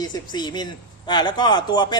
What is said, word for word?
สี่สิบสี่มิลอ่าแล้วก็ตัวเป็น